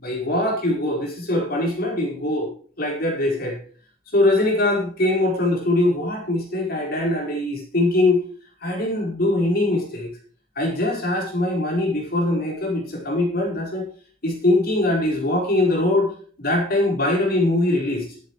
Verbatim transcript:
By walk you go. This is your punishment. You go like that. They said. So Rajinikanth came out from the studio. What mistake I done? And he is thinking, I didn't do any mistakes. I just asked my money before the makeup. It's a commitment. That's why he's thinking and he's walking in the road. That time Bhairavi movie released.